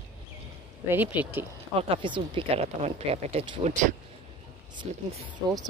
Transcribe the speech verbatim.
Very pretty और काफ़ी suit भी कर रहा था वन पे apatite food. It's looking so